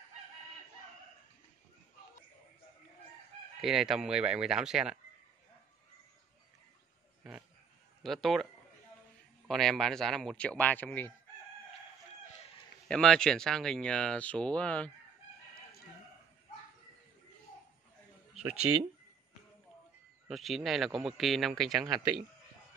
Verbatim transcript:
Cây này tầm mười bảy mười tám sen ạ. Rất tốt ạ. Con này em bán giá là một triệu ba trăm nghìn. Em chuyển sang hình số số chín. Số chín này là có một kỳ năm cánh trắng Hà Tĩnh.